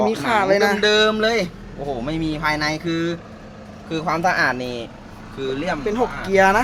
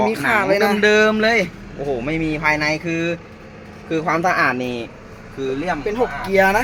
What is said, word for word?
มีขาดเลยนะเดิมเลยโอ้โหไม่มีภายในคือคือความสะอาดนี่คือเลี่ยมเป็นหกเกียร์นะ